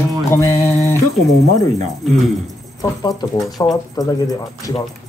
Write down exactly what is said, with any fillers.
ごめん。結構もう丸いな。うん。パッパッとこう触っただけで、あ、違う。